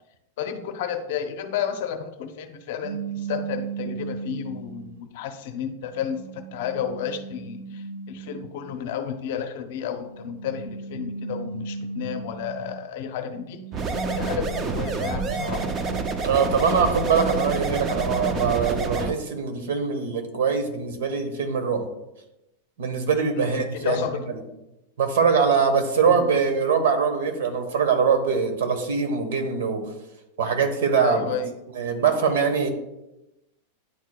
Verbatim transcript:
فدي بتكون حاجه تضايق، غير بقى مثلا لما تدخل فيلم فعلا تستمتع بالتجربه فيه وتحس ان انت فعلا استفدت حاجه وعشت ال- الفيلم كله من اول دقيقه لاخر دقيقه، وانت منتبه للفيلم كده ومش بتنام ولا اي حاجه من دي. دي حاجه كويسة يعني بصراحه. اه طب انا خد بالك انا رايي انك انا ب- ب- بحس ان الفيلم الكويس بالنسبه لي فيلم الرعب، بالنسبه لي بيبقى هادي انت اصلا بت... فاهم. بتفرج على بس رعب، رعب عن رعب بيفرق. انا بتفرج على رعب طلاسيم وجن و... وحاجات كده، ايوه بحس ايوه. إن بفهم يعني.